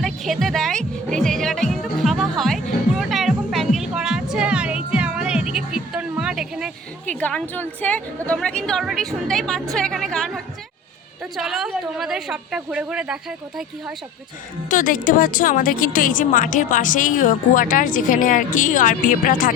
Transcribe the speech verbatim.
খেতে দেয়, এই যে জায়গাটায় কিন্তু খাওয়া হয়, পুরোটা এরকম প্যান্ডেল করা আছে। আর এই যে আমাদের এদিকে কীর্তন মাঠ, এখানে কি গান চলছে, তো তোমরা কিন্তু অলরেডি শুনতেই পাচ্ছ এখানে গান হচ্ছে। তো চলো তোমাদের সবটা ঘুরে ঘুরে দেখায় কোথায় কি হয় সব কিছু। তো দেখতে পাচ্ছ আমাদের কিন্তু এই যে মাঠের পাশেই কোয়ার্টার, যেখানে আর কি আরপিএফরা থাকে।